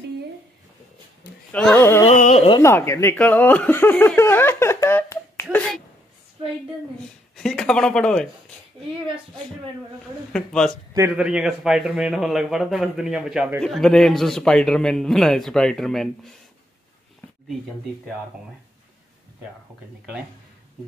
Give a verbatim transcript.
ला के निकलो स्पाइडरमैन ये कपड़ा पढ़ो है ये स्पाइडरमैन वाला पढ़ो बस तेरे तरिया का स्पाइडरमैन होने लग पड़ा तो बस दुनिया बचा बैठा ब्रेन से स्पाइडरमैन बनाए स्पाइडरमैन जल्दी जल्दी तैयार हूँ मैं तैयार होके निकलें